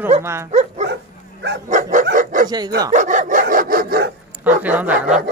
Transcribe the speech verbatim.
这种吗？下一个，好，非常宰了。